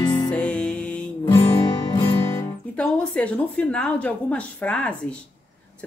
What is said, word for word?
Senhor. Então, ou seja, no final de algumas frases, você